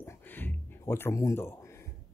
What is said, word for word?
otro mundo.